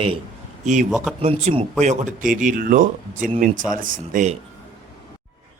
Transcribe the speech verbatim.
ఈ ఒకటి నుంచి ముప్పై ఒకటి తేదీల్లో జన్మించాల్సిందే.